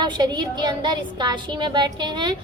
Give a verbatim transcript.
शरीर के अंदर इस काशी में बैठे हैं